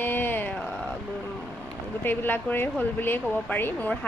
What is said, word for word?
গোটেইবিলাকৰে হ'ল বুলিয়ে ক'ব পাৰি। মোৰ